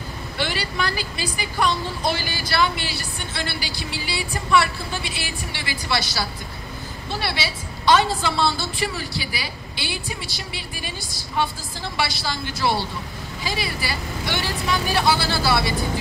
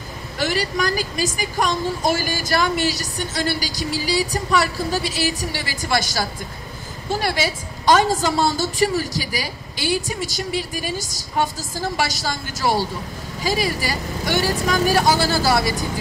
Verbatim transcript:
Öğretmenlik Meslek Kanunu'nun oylayacağı meclisin önündeki Milli Eğitim Parkı'nda bir eğitim nöbeti başlattık. Bu nöbet aynı zamanda tüm ülkede eğitim için bir direniş haftasının başlangıcı oldu. Her ilde öğretmenleri alana davet ediyoruz.